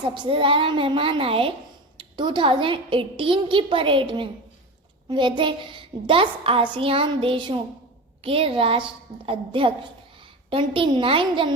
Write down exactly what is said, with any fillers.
सबसे ज़्यादा मेहमान आए दो हज़ार अठारह की परेड में, वे थे दस आसियान देशों के राष्ट्र अध्यक्ष। उनतीस जनवरी